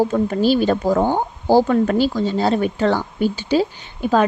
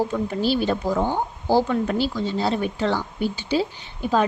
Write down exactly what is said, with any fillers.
Open பண்ணி விட போகிறோம். ஓப்பன் பண்ணி கொஞ்சம் நேரம் விட்டுலாம். விட்டுட்டு இப்போ